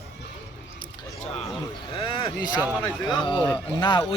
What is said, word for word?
না